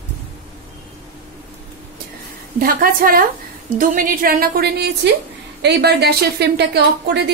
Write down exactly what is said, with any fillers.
ঢাকা ছাড়া দু মিনিট রান্না করে নিয়েছি। এইবার গ্যাসের ফ্লেমটাকে অফ করে